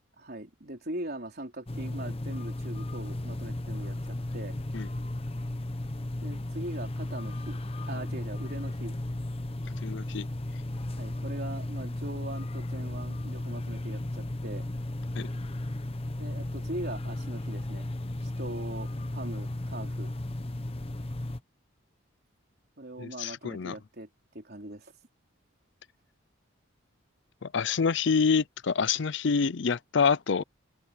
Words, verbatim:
はい。で、次がまあ三角筋、まあ、全部中部、頭部、まとめて全部やっちゃって、うん、で次が肩の日、あ、違う違う、腕の日。腕の日。はい。これがまあ上腕と前腕、両方まとめてやっちゃって、はい。で、あと次が足の日ですね。手刀、パム、カーフ。これをまあまとめてやってっていう感じです。足の日とか、足の日やった後、